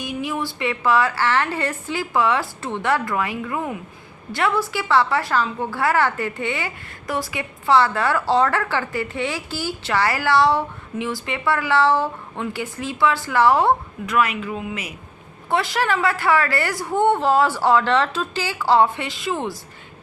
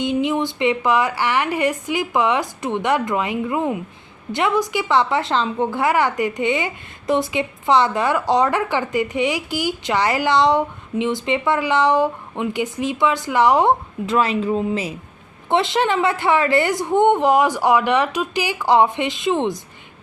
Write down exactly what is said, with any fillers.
newspaper and his slippers to the drawing room. जब उसके पापा शाम को घर आते थे तो उसके फादर ऑर्डर करते थे कि चाय लाओ, न्यूज़पेपर लाओ, उनके स्लीपर्स लाओ ड्राइंग रूम में. Question number third is who was order to take off his shoes.